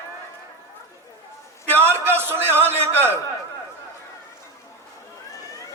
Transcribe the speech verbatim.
प्यार का सुनेहा लेकर